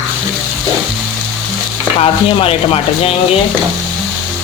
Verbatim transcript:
साथ ही हमारे टमाटर जाएंगे।